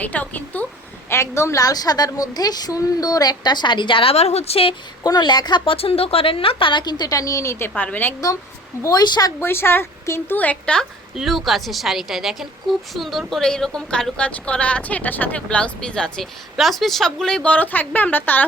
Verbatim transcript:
এটাও কিন্তু একদম লাল সাদার মধ্যে সুন্দর একটা শাড়ি। যারা আবার হচ্ছে কোনো লেখা পছন্দ করেন না তারা কিন্তু এটা নিয়ে নিতে পারবেন। একদম বৈশাখ বৈশাখ কিন্তু একটা লুক আছে শাড়িটায়। দেখেন খুব সুন্দর করে এরকম কারুকাজ করা আছে, এটার সাথে ব্লাউজ পিস আছে। ব্লাউজ পিস সবগুলোই বড় থাকবে, আমরা তারা